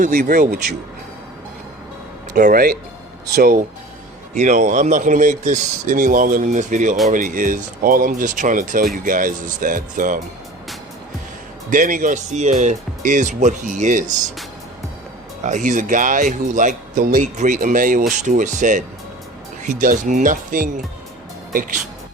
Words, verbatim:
completely real with you. All right? So, you know, I'm not going to make this any longer than this video already is. All I'm just trying to tell you guys is that um, Danny Garcia is what he is. Uh, he's a guy who, like the late, great Emanuel Stewart said, he does nothing ex